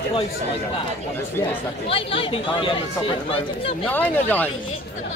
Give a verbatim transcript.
Close like that. Let's think it's that. Nine of diamonds. Nine of diamonds.